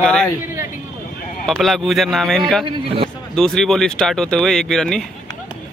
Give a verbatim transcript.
पपला गुजर नाम है इनका। दूसरी बॉल स्टार्ट होते हुए एक भी रन नहीं।